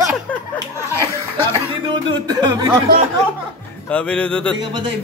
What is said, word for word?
Sabi ni Dudut. Sabi ni Dudut.